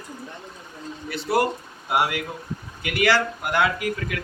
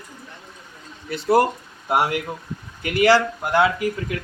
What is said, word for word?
इसको कहाँ देखो क्लियर पदार्थ की प्रकृति